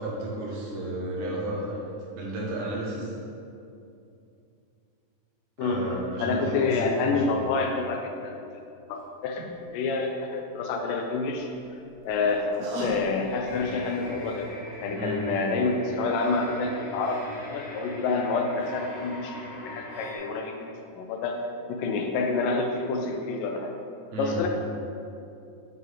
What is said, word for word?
خدت كورس آه، ليه علاقة بالداتا اناليسز. امم انا عشان كنت اخش هامم الجيش. موضوع اللغه جدا في داخل الكليه. احنا الدراسه عندنا بالانجلش. آه، فكنت آه، حاسس ان انا شايل هم الموضوع ده. يعني كان امم. آه، دايما في الثانويه العامه عندنا كانت عربي وكده، فقلت بقى المواد نفسها بالانجلش، والدكاتره هيكلمونا انجلش، فالموضوع ده ممكن يحتاج ان انا اخد فيه كورس انجليزي ولا حاجه. بس امم. طلعت